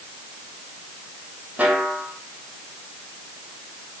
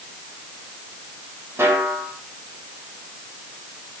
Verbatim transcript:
(no speech)